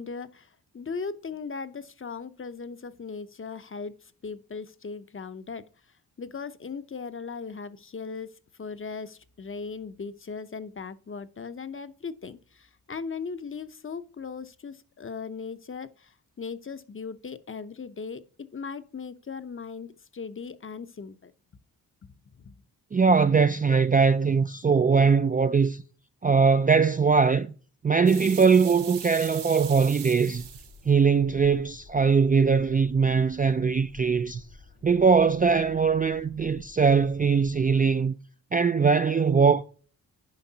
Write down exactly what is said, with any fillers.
And uh, do you think that the strong presence of nature helps people stay grounded? Because in Kerala, you have hills, forest, rain, beaches, and backwaters, and everything. And when you live so close to uh, nature, nature's beauty every day, it might make your mind steady and simple. Yeah, that's right. I think so. And what is uh, that's why many people go to Kerala for holidays, healing trips, Ayurveda treatments, and retreats because the environment itself feels healing. And when you walk